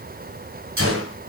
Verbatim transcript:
(no speech)